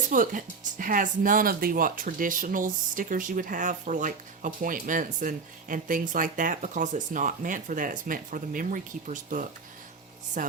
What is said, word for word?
This book has none of the what traditional stickers you would have for like appointments and, and things like that, because it's not meant for that. It's meant for the Memory Keepers book. So